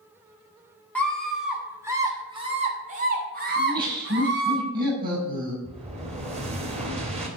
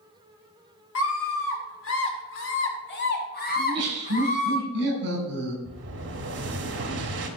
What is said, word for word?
(no speech)